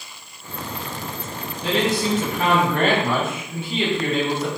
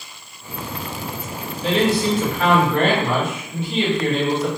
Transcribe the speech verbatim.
They didn't seem to pound Grant much, and he appeared able to